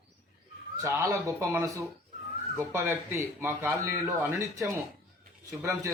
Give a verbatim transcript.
చాలా గొప్ప మనసు, గొప్ప వ్యక్తి. మా కాలనీలో అనునిత్యము శుభ్రం చే